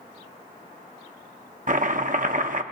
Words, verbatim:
(no speech)